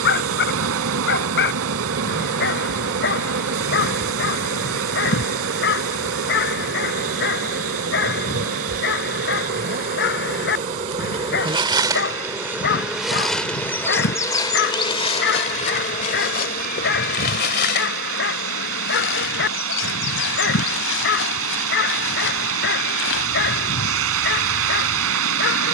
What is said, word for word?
(no speech)